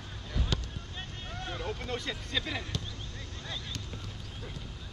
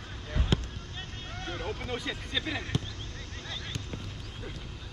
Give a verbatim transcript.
Good, open those hips, zip it in.